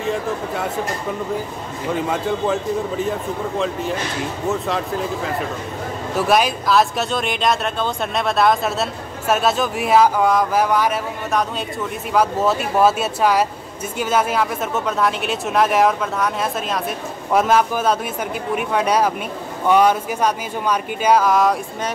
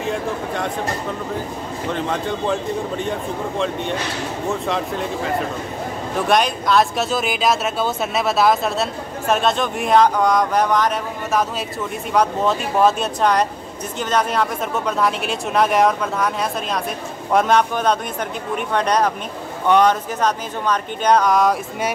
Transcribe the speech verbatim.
है तो पचास से पचपन रुपये, और हिमाचल क्वालिटी अगर बढ़िया सुपर क्वालिटी है वो साठ से लेके पैंसठ रुपये। तो गाइस आज का जो रेट है अदरक का वो सर ने बताया। सरदन सर का जो व्यवहार है वो मैं बता दूं एक छोटी सी बात, बहुत ही बहुत ही अच्छा है, जिसकी वजह से यहाँ पे सर को प्रधानी के लिए चुना गया और प्रधान है सर यहाँ से। और मैं आपको बता दूं ये सर की पूरी फंड है अपनी, और उसके साथ में जो मार्केट है इसमें